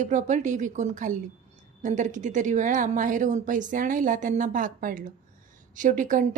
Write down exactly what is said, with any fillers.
Property विकून खाल्ली. नंतर कितीतरी वेळा माहेरहून पैसे आणायला त्यांना भाग पाडलं. शेवटी कंटाळून